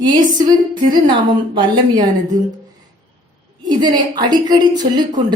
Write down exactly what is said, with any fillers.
இயேசுவின் திருநாமம் வல்லமையானது. இதனை அடிக்கடி சொல்லிக் கொண்டு